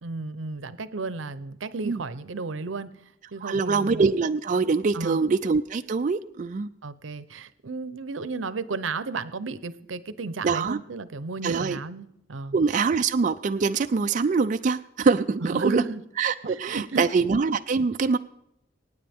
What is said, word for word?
Ừm, ừm, giãn cách luôn là cách ly Ừm. khỏi những cái đồ đấy luôn, chứ Ờ, không lâu lâu đừng mới đi lần thôi, đừng đi ờ. thường, đi thường cháy túi. Ừm. Ô kê. Ừm, ví dụ như nói về quần áo thì bạn có bị cái cái cái tình trạng đấy Đó, không? Tức là, kiểu, mua nhiều trời quần ơi, áo ờ. quần áo là số một trong danh sách mua sắm luôn đó chớ, ngộ lắm. Tại vì nó là cái cái món